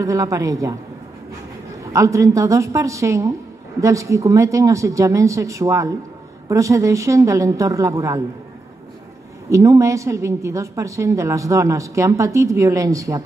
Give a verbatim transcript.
de la parella. El trenta-dos per cent dels qui cometen assetjament sexual procedeixen de l'entorn laboral i només el vint-i-dos per cent de les dones que han patit violència